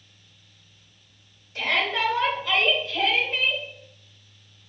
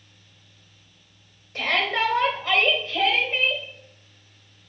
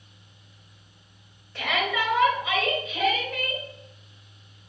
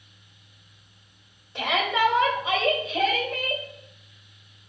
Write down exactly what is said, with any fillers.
ten dollars? Are you kidding me?